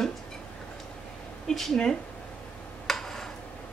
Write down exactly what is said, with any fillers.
içine